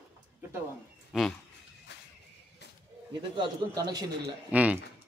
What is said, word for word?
கிட்ட வாங்க. இதுக்கு அதுக்கும் கனெக்ஷன் இல்லை.